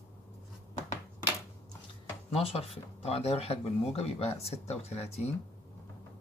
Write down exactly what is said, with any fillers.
اتناشر في طبعا ده يروح لك بالموجب يبقى ستة وتلاتين